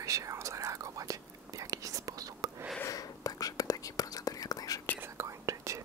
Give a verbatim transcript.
się zareagować w jakiś sposób, tak żeby taki proceder jak najszybciej zakończyć.